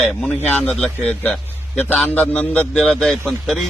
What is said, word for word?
म्हणून हे अंदाज लक्षात यायचा याचा अंदाज नंदच दिला जाईल पण तरी